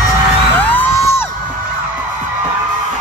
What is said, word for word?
(no speech)